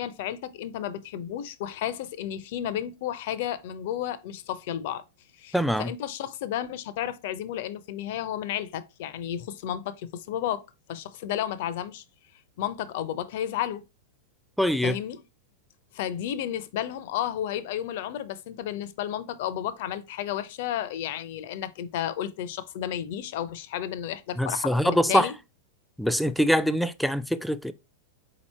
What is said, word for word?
في عيلتك انت ما بتحبوش وحاسس ان في ما بينكوا حاجة من جوه مش صافية لبعض. تمام. فانت الشخص ده مش هتعرف تعزمه لانه في النهاية هو من عيلتك، يعني يخص مامتك يخص باباك، فالشخص ده لو ما تعزمش مامتك او باباك هيزعلوا. طيب. فاهمني؟ فدي بالنسبة لهم اه هو هيبقى يوم العمر، بس انت بالنسبة لمامتك او باباك عملت حاجة وحشة، يعني لانك انت قلت الشخص ده ما يجيش او مش حابب انه يحضر فرح هسا الواحد هذا التاني. صح، بس انت قاعد بنحكي عن فكرة